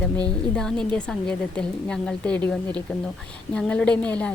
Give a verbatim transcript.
ഇതാ നിൻ്റെ സങ്കേതത്തിൽ ഞങ്ങൾ തേടി വന്നിരിക്കുന്നു. ഞങ്ങളുടെ മേലായ